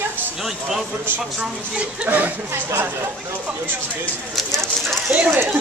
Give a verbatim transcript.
You're only twelve, what the fuck's wrong with you? Hold it!